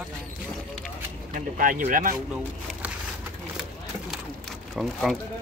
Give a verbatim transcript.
Nhanh được tài nhiều lắm á. Còn còn